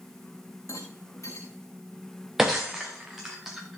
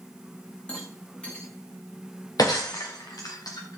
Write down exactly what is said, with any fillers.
(no speech)